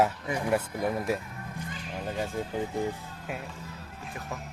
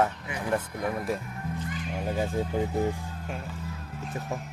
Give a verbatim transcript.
আমরা স্কুলের মধ্যে ভালো লাগে পরিবেশ কিছু